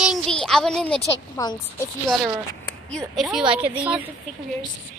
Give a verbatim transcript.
The Alvin and the Chipmunks. If you let her, you if no, you like it, then you fingers.